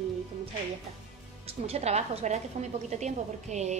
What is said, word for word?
y con mucha belleza. Mucho trabajo, es verdad que fue muy poquito tiempo porque